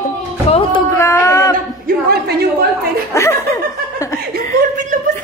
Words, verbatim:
Photograph! Yung ballpen, yung ballpen! Yung ballpen, labas!